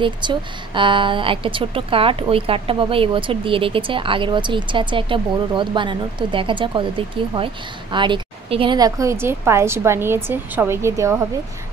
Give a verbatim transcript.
দেখছো একটা ছোট্ট কাঠ, ওই কাঠটা বাবা এবছর দিয়ে রেখেছে। আগের বছর ইচ্ছা আছে একটা বড় রথ বানানোর, তো দেখা যাক কতদূর কী হয়। আর এখানে দেখো এই যে পায়েস বানিয়েছে, সবাইকে দেওয়া হবে।